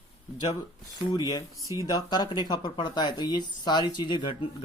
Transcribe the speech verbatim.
जब सूर्य सीधा कर्क रेखा पर पड़ता है तो ये सारी चीजें घट